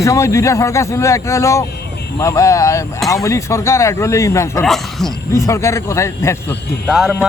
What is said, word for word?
সময় দুইটা সরকার ছিল, একটা হলো আওয়ামী লীগ সরকার আর একটা হলো ইমরান সরকার। দুই সরকারের কথাই দেশ চলছে। তার